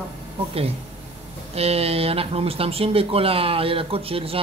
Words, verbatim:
אוקיי, אנחנו משתמשים בכל הירקות של